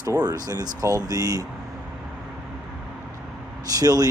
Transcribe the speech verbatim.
stores, and it's called the Chili